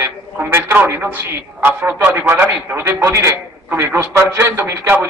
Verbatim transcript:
con Veltroni non si affrontò adeguatamente, lo devo dire come spargendomi il capo di